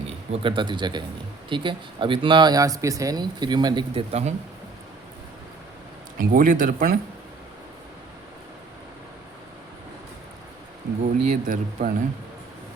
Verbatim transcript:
वक्रता त्रिज्या कहेंगे। ठीक है, अब इतना यहाँ स्पेस है नहीं, फिर भी मैं लिख देता हूँ। गोलीय दर्पण गोलीय दर्पण